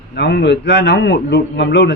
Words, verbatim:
Nóng rồi ra nóng một lụt ngầm luôn